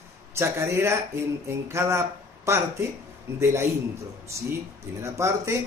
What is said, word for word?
chacarera en, en cada parte de la intro, ¿sí? Primera parte,